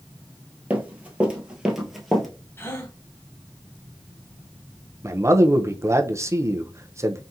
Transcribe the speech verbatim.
My mother will be glad to see you, said